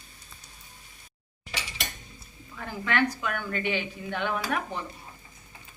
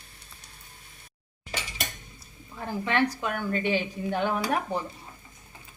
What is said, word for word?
பாருங்கள் ஃப்ரெண்ட்ஸ், குழம்பு ரெடி ஆகிடுச்சு. இந்த அளவு வந்தால் போதும்.